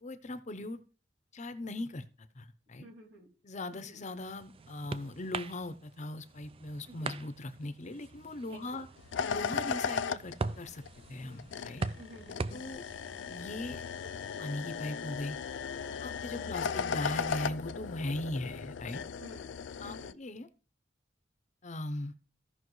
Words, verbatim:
वो इतना पोल्यूट शायद नहीं करता था, राइट? हुँ, हुँ, हुँ। ज़्यादा से जी। ज़्यादा अम, लोहा होता था उस पाइप में उसको मज़बूत रखने के लिए, लेकिन वो लोहा एकदम। लोहा रिसाइकिल कर कर सकते थे हम, राइट? हुँ, हुँ, हुँ। तो ये पानी की पाइप हो गई। आपके जो प्लास्टिक बैग हैं, वो तो हैं ही हैं, राइट? हुँ, आपके अम